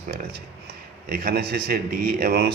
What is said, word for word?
Square আছে। এখানে শেষে ডি এবং